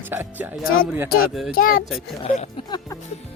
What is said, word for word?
Çay çay yağmur yağdı. Çay çay çay.